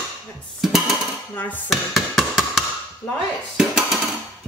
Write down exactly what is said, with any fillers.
That's nice and light.